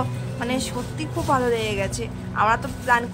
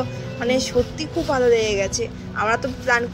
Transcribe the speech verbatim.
মানে সত্যি খুব ভালো লেগে গেছে। আমরা তো প্ল্যান